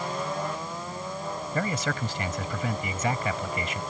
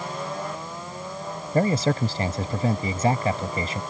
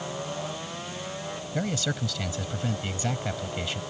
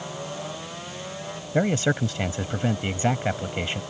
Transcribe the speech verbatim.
Various circumstances prevent the exact application